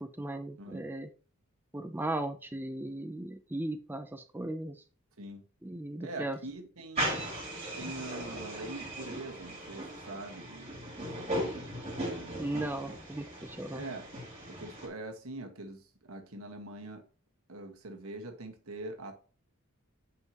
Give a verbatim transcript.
Curto mais hum. é, puro malte, I P A, essas coisas. Sim. E do é, que aqui as... tem, tem leite pureza, não sei se sabe. Não, como que funciona? É, é assim, aqueles, aqui na Alemanha, a cerveja tem que ter a